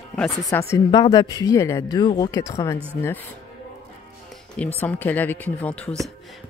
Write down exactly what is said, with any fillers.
Voilà, c'est ça, c'est une barre d'appui, elle est à deux euros quatre-vingt-dix-neuf. Il me semble qu'elle est avec une ventouse.